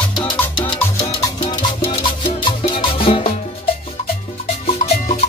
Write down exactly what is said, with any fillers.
(no speech)